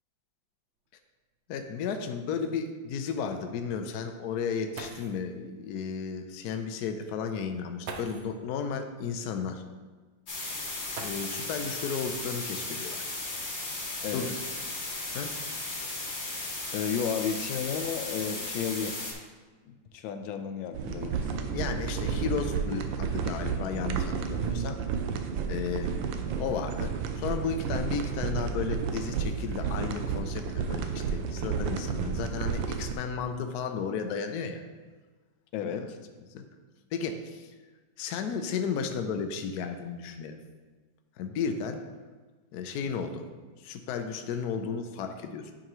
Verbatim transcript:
Evet Miraç'ım, böyle bir dizi vardı. Bilmiyorum, sen oraya yetiştin mi? Ee, C N B C'de falan yayınlanmıştı. Böyle no- normal insanlar e, süper güçleri olduklarını keşfediyorlar. Evet. Çok ha? Ee, yo abi yetişemedi ama e, şey alıyor. Şu an canlanıyor aklımda biraz. Yani işte Heroes adı galiba, yanlış hatırlamıyorsam. Ee, o vardı. Sonra bu iki tane, bir iki tane daha böyle dizi çekildi. Aynı konseptle, böyle işte sıradan insanın. Zaten hani X-Men mantığı falan da oraya dayanıyor ya. Evet. Peki sen, senin başına böyle bir şey geldiğini düşünelim. Hani birden e, şeyin oldu. Süper güçlerin olduğunu fark ediyorsun.